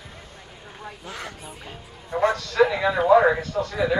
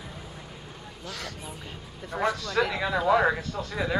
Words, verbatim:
And what's sitting underwater, I can still see that there.